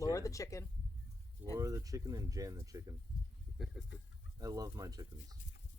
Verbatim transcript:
Laura the chicken. Laura the chicken and Jan the chicken. I love my chickens.